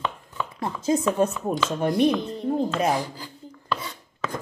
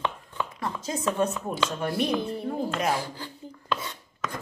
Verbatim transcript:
No, ce să vă spun, să vă mint? Nu vreau.